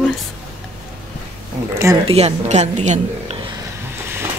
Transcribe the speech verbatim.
Mas. Gantian, gantian.